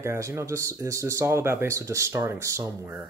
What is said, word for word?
Guys, you know, just it's, it's all about basically just starting somewhere.